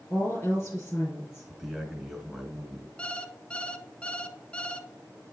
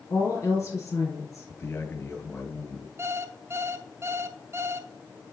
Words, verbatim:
All else was silence. The agony of my wound.